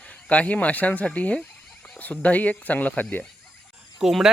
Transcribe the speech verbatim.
काही माशांसाठी हे सुद्धा ही एक चांगलं खाद्य आहे. कोंबड्या